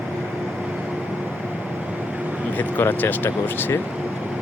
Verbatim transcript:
ভেদ করার চেষ্টা করছে।